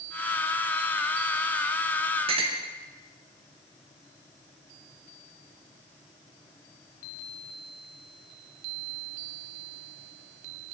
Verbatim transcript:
(no speech)